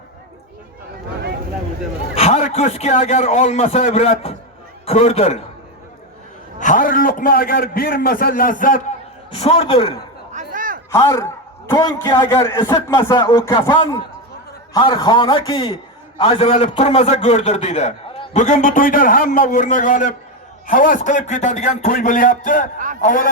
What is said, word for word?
Har ko'zga agar olmasa ibrat ko'rdir. Har luqma agar bermasa lazzat sho'rdir. Har to'nki agar isitmasa o kafan, har xonaki ajralib turmasa go'rdir deydi. Bugun bu to'ydan hamma o'rnak olib, havas qilib ketadigan to'y bo'lyapti.